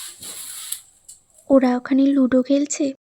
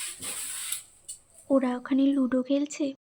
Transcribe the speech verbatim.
ওরা ওখানে লুডো খেলছে।